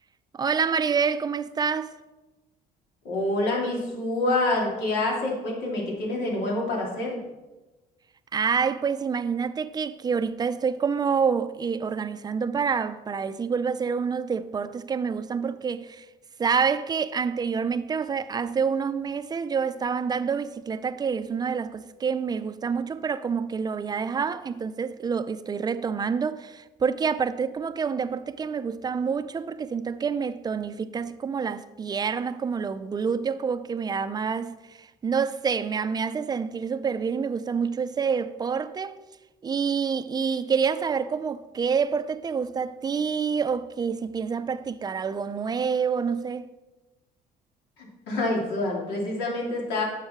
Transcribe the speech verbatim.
Hola Maribel, ¿cómo estás? Hola, mi Suar, ¿qué haces? Cuénteme, ¿qué tienes de nuevo para hacer? Ay, pues imagínate que, que ahorita estoy como eh, organizando para, para ver si vuelvo a hacer unos deportes que me gustan porque sabes que anteriormente, o sea, hace unos meses yo estaba andando bicicleta, que es una de las cosas que me gusta mucho, pero como que lo había dejado, entonces lo estoy retomando porque aparte es como que un deporte que me gusta mucho porque siento que me tonifica así como las piernas, como los glúteos, como que me da más. No sé, me, me hace sentir súper bien y me gusta mucho ese deporte. Y, y quería saber como qué deporte te gusta a ti o que si piensas practicar algo nuevo, no sé. Ay, Suar, precisamente está